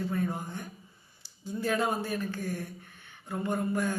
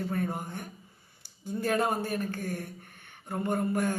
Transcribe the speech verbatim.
பண்ணிடுவாங்க. இந்த இடம் வந்து எனக்கு ரொம்ப ரொம்ப